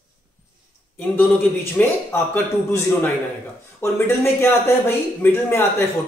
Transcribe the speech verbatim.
इन दोनों के बीच में आपका टू टू जीरो नाइन आएगा। और मिडिल में क्या आता है भाई, मिडिल में आता है